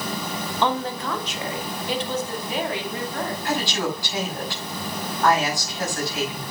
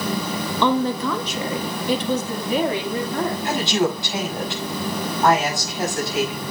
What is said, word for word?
On the contrary, it was the very reverse. How did you obtain it? I asked, hesitating.